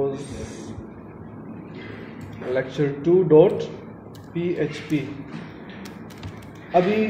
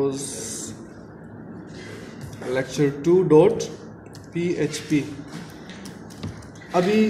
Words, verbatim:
lecture two dot P H P। अभी